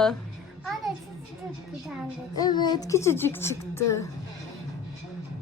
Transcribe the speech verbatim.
Anne küçücük bir tane. Evet, küçücük çıktı.